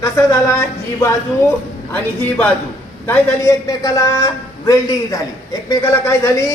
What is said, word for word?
कसा झाला, ही बाजू आणि ही बाजू काय झाली, एकमेकाला वेल्डिंग झाली, एकमेकाला काय झाली